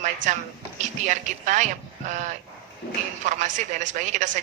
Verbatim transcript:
macam ikhtiar kita, ya, uh, informasi dan sebagainya kita